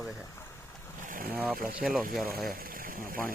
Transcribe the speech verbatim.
આવે છે આપણો છેલ્લો ઘેરો છે પાણી